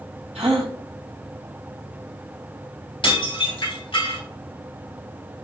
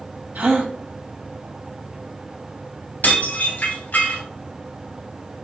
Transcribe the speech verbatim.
Huh?